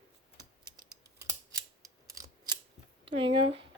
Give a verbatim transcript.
There you go.